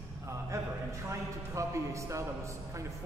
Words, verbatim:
uh, ever. And trying to copy a style that was kind of